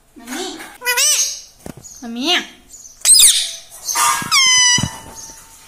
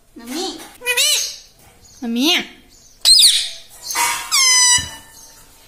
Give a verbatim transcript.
妈咪，妈咪，妈咪。